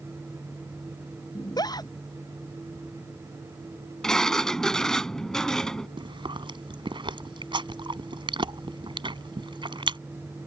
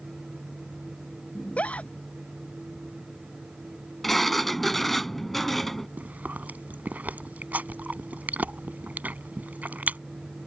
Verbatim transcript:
(no speech)